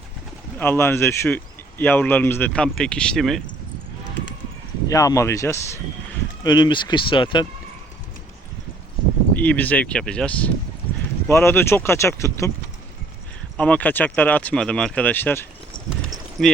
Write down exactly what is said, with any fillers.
Allah'ın izniyle şu yavrularımız da tam pekişti mi yağmalayacağız. Önümüz kış zaten. İyi bir zevk yapacağız. Bu arada çok kaçak tuttum. Ama kaçakları atmadım arkadaşlar.